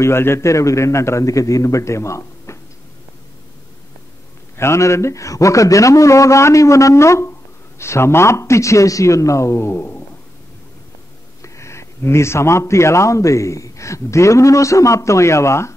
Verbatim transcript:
ఇవాళ చెప్తే రేపుడికి రెండు అంటారు. అందుకే దీన్ని బట్టేమో ఏమన్నారండి, ఒక దినములోగా నీవు నన్ను సమాప్తి చేసి ఉన్నావు. నీ సమాప్తి ఎలా ఉంది? దేవునిలో సమాప్తం అయ్యావా?